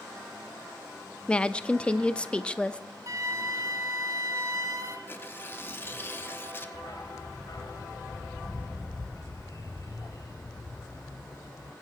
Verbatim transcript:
Madge continued speechless.